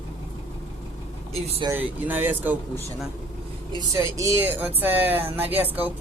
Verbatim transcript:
І все, і навіска опущена. І все, і оце навіска опущена.